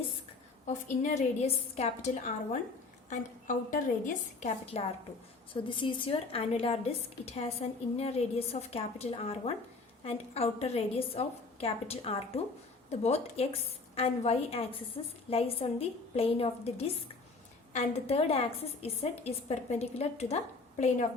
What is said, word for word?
disk of inner radius capital R one and outer radius capital R two. So this is your annular disk. It has an inner radius of capital R one and outer radius of capital R two. The both x and y axes lies on the plane of the disk, and the third axis Z is perpendicular to the plane of